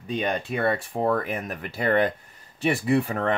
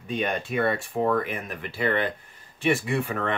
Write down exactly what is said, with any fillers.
the uh, T R X four and the Vitara just goofing around.